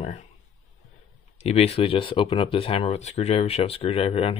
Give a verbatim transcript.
He basically just opened up this hammer with a screwdriver, shoved a screwdriver down